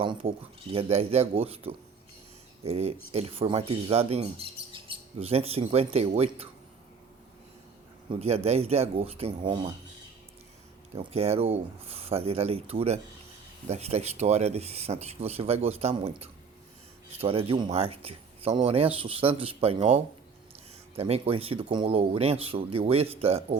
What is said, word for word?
um pouco, dia dez de agosto. Ele, ele foi martirizado em duzentos e cinquenta e oito, no dia dez de agosto, em Roma. Eu quero fazer a leitura desta história desses santos, que você vai gostar muito. História de um mártir. São Lourenço, santo espanhol, também conhecido como Lourenço de Huesta ou